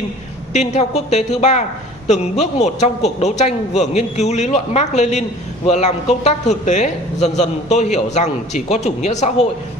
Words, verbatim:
Tin theo quốc tế thứ ba, từng bước một trong cuộc đấu tranh vừa nghiên cứu lý luận Mác Lênin vừa làm công tác thực tế, dần dần tôi hiểu rằng chỉ có chủ nghĩa xã hội